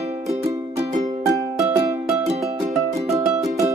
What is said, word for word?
(no speech)